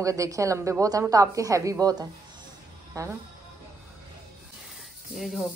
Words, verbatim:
देखे लंबे बहुत हैं बट आपके हैवी बहुत हैं, है ना। ये जो